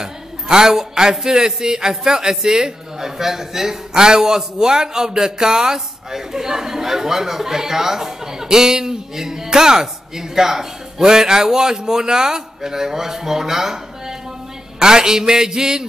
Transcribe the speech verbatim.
I, I feel as if I felt as if I felt as if I was one of the cars. I, I one of the cars in in cars in cars. When I watched Mona, when I watched Mona, I imagined